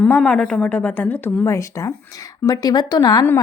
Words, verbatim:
ಅಮ್ಮ ಮಾಡೋ ಟೊಮೆಟೊ ಬಾತ್ ಅಂದರೆ ತುಂಬ ಇಷ್ಟ. ಬಟ್ ಇವತ್ತು ನಾನು